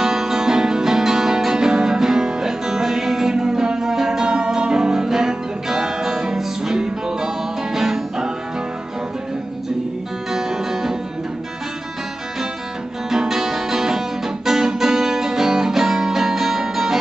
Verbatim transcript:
(no speech)